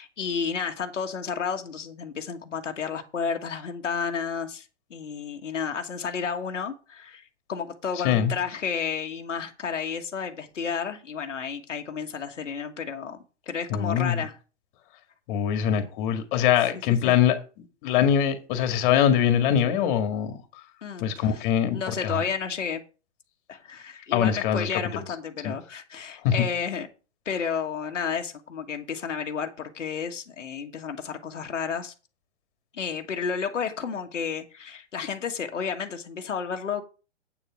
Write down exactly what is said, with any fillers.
Y nada, están todos encerrados, entonces empiezan como a tapiar las puertas, las ventanas y, y nada, hacen salir a uno, como todo con un Sí. traje y máscara y eso, a investigar. Y bueno, ahí, ahí comienza la serie, ¿no? Pero, pero es como Uh, rara. uy, suena cool. O sea, Sí, que sí, en sí. plan la, la nieve, o sea, ¿se sabe de dónde viene la nieve o Mm, pues como que No por sé, qué? todavía no llegué. Ah, bueno, Igual es me que vas dos spoilearon capítulos. bastante, Sí. pero, eh, pero nada, eso, como que empiezan a averiguar por qué es, eh, empiezan a pasar cosas raras. Eh, pero lo loco es como que la gente se, obviamente, se empieza a volver loca